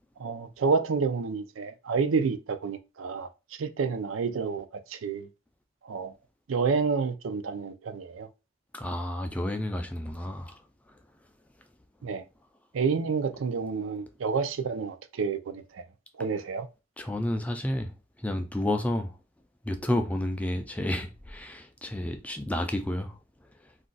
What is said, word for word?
어, 저 같은 경우는 이제 아이들이 있다 보니까 쉴 때는 아이들하고 같이 어, 여행을 좀 다니는 편이에요. 아, 여행을 가시는구나. 네. A님 같은 경우는 여가 시간은 어떻게 보내세요? 보내세요? 저는 사실 그냥 누워서 유튜브 보는 게 제일 제 취- 낙이고요.